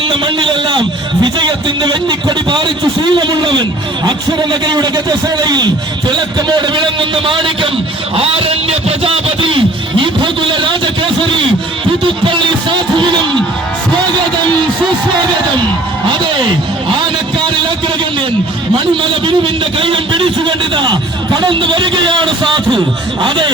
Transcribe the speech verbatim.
മണ്ണിലെല്ലാം വിജയത്തിന്റെ വെന്നിക്കൊടി പാറിച്ചു ശീലമുള്ളവൻ അക്ഷരനഗരിയുടെ ഗജശാലയിൽ തിളക്കമോടെ വിളങ്ങുന്ന മാണിക്യം ആരണ്യ പ്രജാപതി ഈ ഭഗുല രാജകേസരി പുതുപ്പള്ളി സാധുവിനും സ്വാഗതം സുസ്വാഗതം. അതെ, ആനക്കാരിൽ അഗ്രഗണ്യൻ മണിമല ബിരുവിന്റെ കൈയും പിടിച്ചുകൊണ്ടിതാ കടന്നു വരികയാണ് സാധു. അതെ,